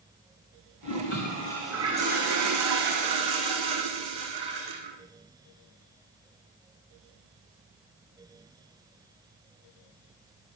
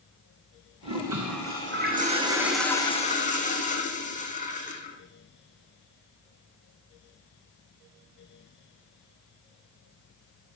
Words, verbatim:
(no speech)